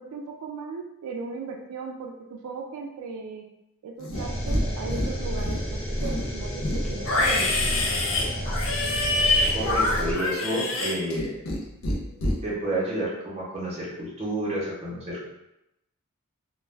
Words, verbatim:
un poco más en una inversión, porque supongo que entre esos gastos hay otros lugares que asisten, por ejemplo, el hotel. Correcto, y eso eh, te puede ayudar como a conocer culturas, a conocer